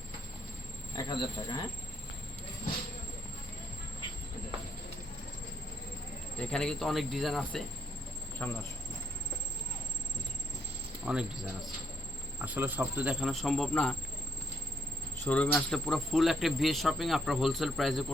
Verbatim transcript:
এক হাজার টাকা। হ্যাঁ, এখানে কিন্তু অনেক ডিজাইন আছে, সামনে আসো, অনেক ডিজাইন আছে। আসলে সব তো দেখানো সম্ভব না, শোরুমে আসলে পুরো ফুল একটা বিয়ে শপিং আপনার হোলসেল প্রাইসে